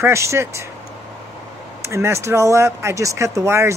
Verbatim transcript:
crushed it and messed it all up. I just cut the wires